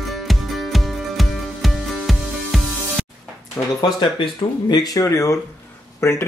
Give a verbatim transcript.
Now the first step is to make sure your printer